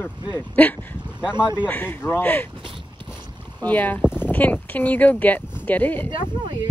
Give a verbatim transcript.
Fish. That might be a big drum. Yeah. Can can you go get get it? It definitely is.